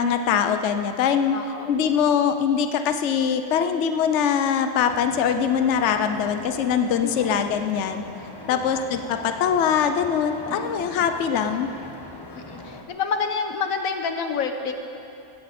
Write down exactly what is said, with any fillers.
mga tao ganyan. Parang hindi mo hindi ka kasi parang hindi mo napapansin or di mo nararamdaman kasi nandun sila ganyan. Tapos nagpapatawa gano'n, ano mo yung happy lang. Mm. 'Di ba maganda yung maganda yung ganyang workplace